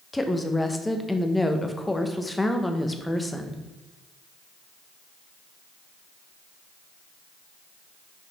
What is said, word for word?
Kit was arrested, and the note, of course, was found on his person.